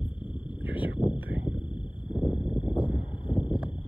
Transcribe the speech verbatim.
Use your thing.